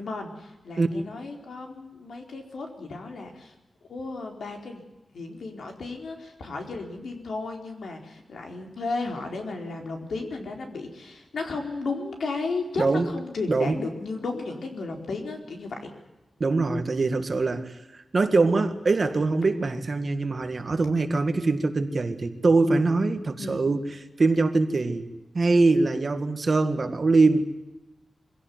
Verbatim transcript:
Mon là nghe Ừm. nói có mấy cái phốt gì đó là của ba cái diễn viên nổi tiếng á, họ chỉ là diễn viên thôi nhưng mà lại thuê họ để mà làm lồng tiếng, thành ra nó bị nó không đúng cái chất, nó Đúng, không truyền đạt được đúng. như đúng những cái người lồng tiếng á, kiểu như vậy. Đúng rồi, tại vì thực sự là nói chung á, ý là tôi hông biết bạn sao nha, nhưng mà hồi nhỏ tôi cũng hay coi mấy cái phim Châu Tinh Trì, thì tôi phải nói thật sự Ừm. phim Châu Tinh Trì hay là do Vân Sơn và Bảo Liêm